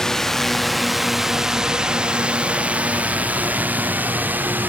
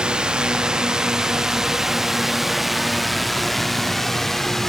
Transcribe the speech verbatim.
(no speech)